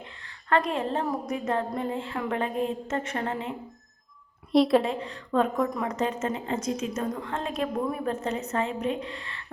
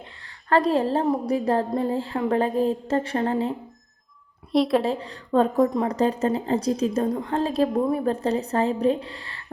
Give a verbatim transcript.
ಹಾಗೆ ಎಲ್ಲ ಮುಗ್ದಿದ್ದಾದಮೇಲೆ ಬೆಳಗ್ಗೆ ಎದ್ದ ತಕ್ಷಣವೇ ಈ ಕಡೆ ವರ್ಕೌಟ್ ಮಾಡ್ತಾ ಇರ್ತಾನೆ ಅಜಿತ್ ಇದ್ದವನು. ಅಲ್ಲಿಗೆ ಭೂಮಿ ಬರ್ತಾಳೆ, ಸಾಹೇಬ್ರೆ